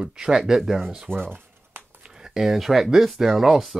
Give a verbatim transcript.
Track that down as well. And track this down also.